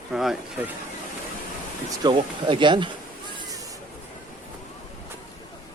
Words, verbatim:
Right, okay. Let's go up again.